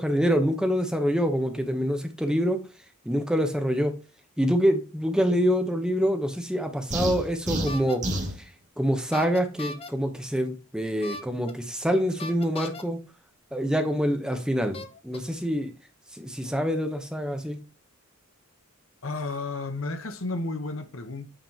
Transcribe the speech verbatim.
jardinero, nunca lo desarrolló, como que terminó el sexto libro y nunca lo desarrolló. Y tú que, tú que has leído otro libro, no sé si ha pasado eso como, como sagas que como que se, eh, como que se salen de su mismo marco eh, ya como el, al final. No sé si, si, si sabes de otra saga así. Ah, me dejas una muy buena pregunta.